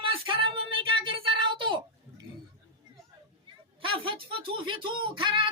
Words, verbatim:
መስከረም የሚጋግር ዘር አውጡ ተፈትፈቱ ፊቱ ከራ